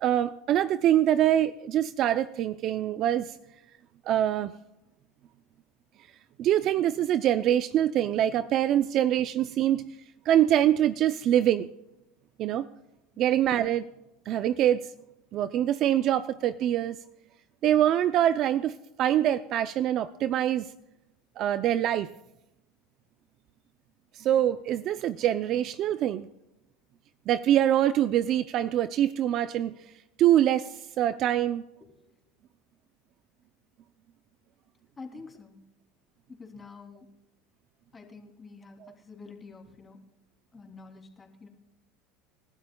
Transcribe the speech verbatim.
Um, another thing that I just started thinking was, uh, do you think this is a generational thing? Like our parents' generation seemed content with just living, you know, getting married, having kids, working the same job for thirty years. They weren't all trying to find their passion and optimize uh, their life. So, is this a generational thing that we are all too busy trying to achieve too much in too less uh, time? I think so. Because now I think we have accessibility of, you know, uh, knowledge that, you know,